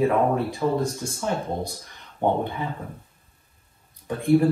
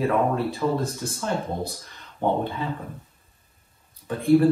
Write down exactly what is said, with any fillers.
He had already told his disciples what would happen. But even